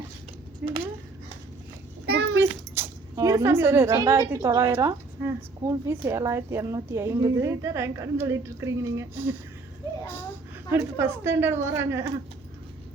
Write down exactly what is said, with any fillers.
சரி ரெண்டாயிரத்தி தொள்ளாயிரம் ஸ்கூல் ஃபீஸ் ஏழாயிரத்தி இரநூத்தி ஐம்பது ரேங்க் கார்டுன்னு சொல்லிட்டு இருக்கிறீங்க நீங்கள். அடுத்து ஃபஸ்ட் ஸ்டாண்டர்ட் வராங்க.